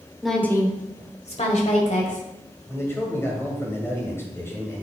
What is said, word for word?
nineteen. Spanish bait eggs. When the children got home from the nutting expedition,